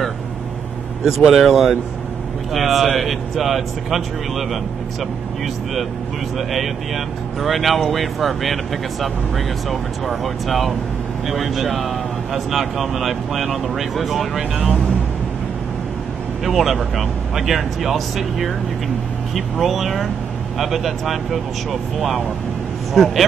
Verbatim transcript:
Is what airline? We can't uh, say. It, uh, it's the country we live in, except use the lose the A at the end. So right now we're waiting for our van to pick us up and bring us over to our hotel, and which been, uh, has not come, and I plan on the rate we're going right now. It won't ever come. I guarantee. I'll sit here. You can keep rolling her. I bet that time code will show a full hour.